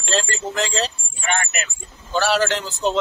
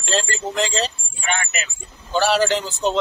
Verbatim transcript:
dam भी घूमेंगे, dam, कोड़ाहाड़ा dam उसको